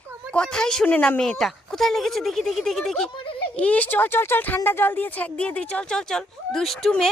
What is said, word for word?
কথাই শুনে না মেয়েটা। কোথায় লেগেছে দেখি দেখি দেখি দেখি। ইস চল চল চল, ঠান্ডা জল দিয়েছে এক দিয়ে দিই, চল চল চল। দুষ্টু মেয়ে।